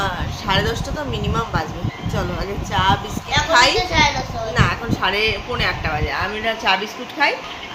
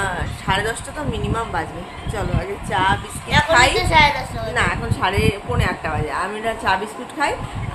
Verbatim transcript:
সাড়ে দশটা তো মিনিমাম বাজবে। চলো আগে চা বিস্কিট খাই। না এখন সাড়ে পৌনে আটটা বাজে। আমি চা বিস্কুট খাই